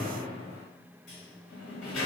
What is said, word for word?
(no speech)